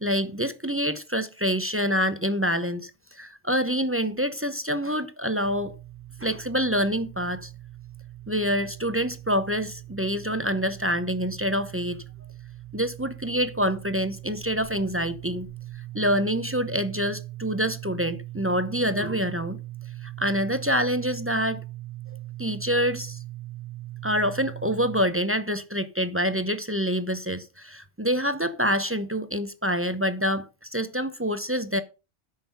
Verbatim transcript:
Like this creates frustration and imbalance. A reinvented system would allow flexible learning paths where students progress based on understanding instead of age. This would create confidence instead of anxiety. Learning should adjust to the student, not the other way around. Another challenge is that teachers are often overburdened and restricted by rigid syllabuses. They have the passion to inspire, but the system forces them